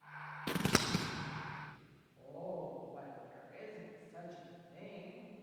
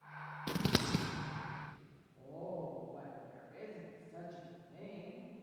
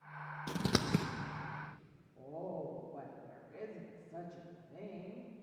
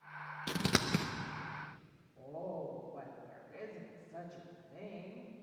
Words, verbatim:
Oh, but there isn't such a thing.